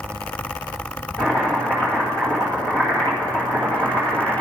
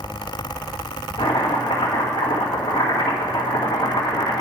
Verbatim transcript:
(no speech)